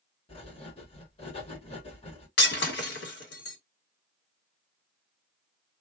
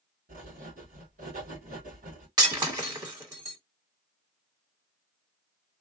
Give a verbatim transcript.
(no speech)